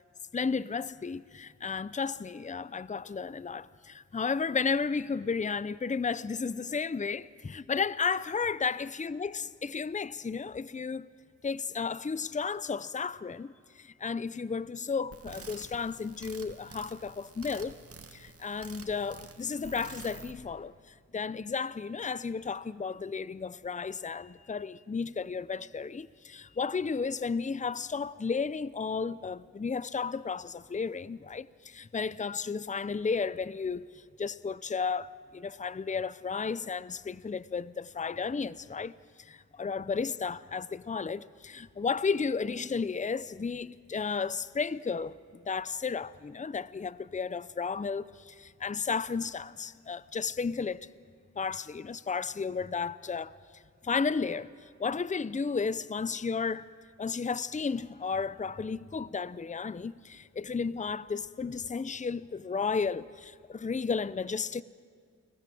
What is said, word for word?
Splendid recipe, and trust me, uh, I got to learn a lot. However, whenever we cook biryani, pretty much this is the same way. But then I've heard that if you mix, if you mix, you know, if you take uh, a few strands of saffron, and if you were to soak uh, those strands into a half a cup of milk, and uh, this is the practice that we follow, then exactly, you know, as we were talking about the layering of rice and curry, meat curry or veg curry, what we do is when we have stopped layering all uh, when you have stopped the process of layering, right, when it comes to the final layer, when you just put uh, you know, final layer of rice and sprinkle it with the fried onions, right, or, or barista as they call it, what we do additionally is we uh, sprinkle that syrup, you know, that we have prepared of raw milk and saffron stands, uh, just sprinkle it parsley, you know, sparsely over that uh, final layer. What we will do is once you're once you have steamed or properly cooked that biryani, it will impart this quintessential royal, regal and majestic